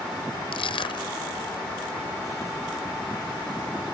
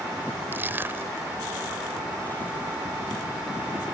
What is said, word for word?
(no speech)